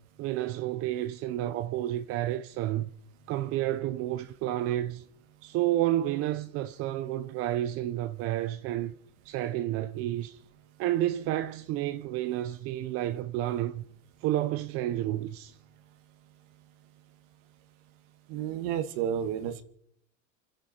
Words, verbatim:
Venus rotates in the opposite direction compared to most planets. So on Venus, the sun would rise in the west and set in the east. And these facts make Venus feel like a planet full of strange rules. Mm, yes, uh, Venus